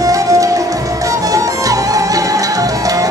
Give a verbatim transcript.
(no speech)